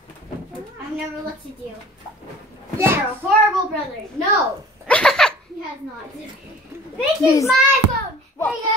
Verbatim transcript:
I've never looked at you. Yes. You're a horrible brother. No. He has not. This is my phone. Well,